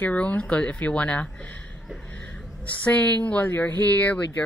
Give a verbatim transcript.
your rooms, because if you wanna sing while you're here with your